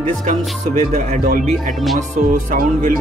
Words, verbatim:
This comes with Dolby Atmos, so sound will